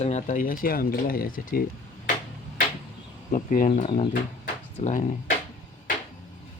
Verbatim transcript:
Ternyata iya sih, alhamdulillah ya, jadi lebih enak nanti setelah ini.